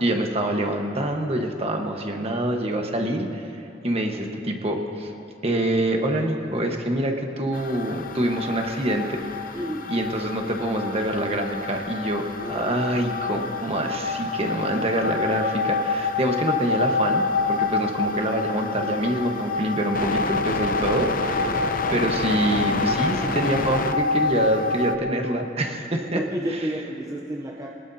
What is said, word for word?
Yo ya me estaba levantando, ya estaba emocionado, ya iba a salir y me dice este tipo, eh, hola Nico, es que mira que tú tuvimos un accidente y entonces no te podemos entregar la gráfica. Y yo, ay, ¿cómo así que no me van a entregar la gráfica? Digamos que no tenía el afán, porque pues no es como que la vaya a montar ya mismo, tengo que limpiar un poquito el peso y todo, pero sí, sí, sí tenía afán porque quería, quería tenerla. ¿Cómo que ya te ya te empezaste en la caja?